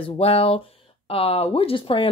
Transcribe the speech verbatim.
as well. Uh, we're just praying